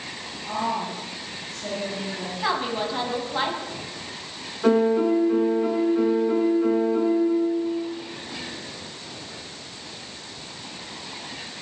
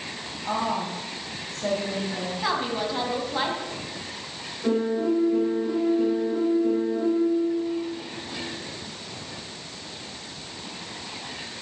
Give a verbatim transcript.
Oh, said Grandmother. Tell me what I look like.